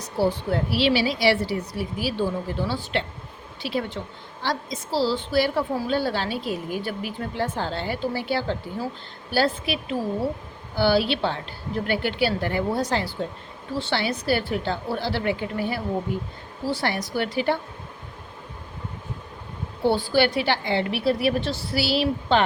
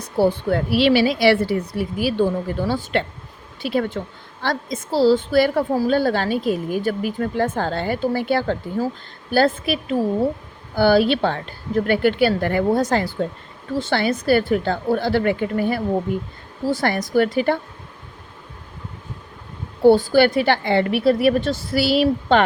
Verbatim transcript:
Cos square, ये मैंने as it is लिख दिए दोनों के दोनों स्टेप। ठीक है बच्चों, अब इसको स्क्वायर का फॉर्मूला लगाने के लिए जब बीच में प्लस आ रहा है तो मैं क्या करती हूँ, प्लस के टू ये पार्ट जो ब्रैकेट के अंदर है वो है sine square, to sine square theta, और अदर ब्रैकेट में है वो भी to sine square theta cos square theta, add भी कर दिया बच्चों, सेम पार्ट